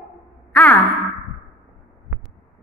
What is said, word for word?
A